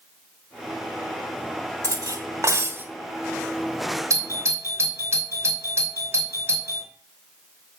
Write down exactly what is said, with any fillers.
(no speech)